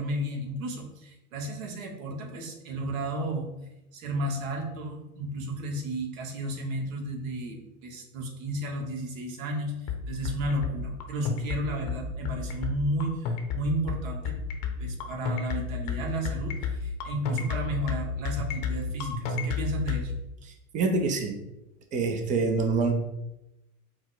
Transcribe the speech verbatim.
bien. Incluso, gracias a ese deporte, pues he logrado ser más alto, incluso crecí casi doce metros desde pues, los quince a los dieciséis años, entonces es una locura. Te lo sugiero, la verdad, me parece muy, muy importante pues, para la vitalidad, la salud e incluso para mejorar las aptitudes físicas. ¿Qué piensas de eso? Fíjate que sí, este, normal,